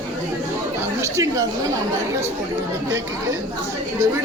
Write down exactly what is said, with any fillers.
visiting கார்டில் நான் அந்த அட்ரஸ் போட்டுருக்கேன் கேக்குக்கு இந்த வீடியோ